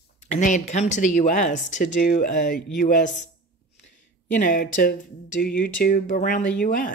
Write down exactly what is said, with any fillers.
And they had come to the U S to do a U S, you know, to do YouTube around the U S